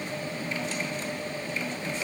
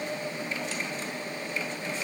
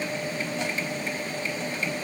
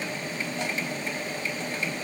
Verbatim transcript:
(no speech)